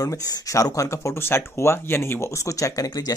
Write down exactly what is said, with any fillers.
में शाहरुख खान का photo set हुआ या नहीं हुआ, उसको चेक करने के लिए